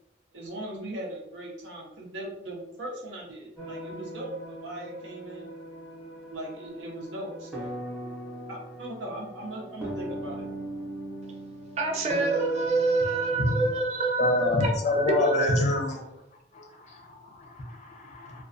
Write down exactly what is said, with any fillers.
as long as we had a great time. Cause the the first one I did, like it was dope. Avaya came in, like it, it was dope. So I, I don't know. I'm I'm gonna I'm gonna think about it. I said, uh, that's all that, Drew.